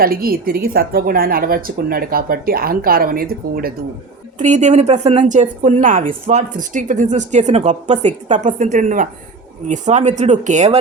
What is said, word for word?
కలిగి తిరిగి సత్వగుణాన్ని అలవర్చుకున్నాడు కాబట్టి అహంకారం అనేది కూడదు. శ్రీదేవిని ప్రసన్నం చేసుకున్న విశ్వా సృష్టికి ప్రతి సృష్టి చేసిన గొప్ప శక్తి తపస్వించిన విశ్వామిత్రుడు కేవలం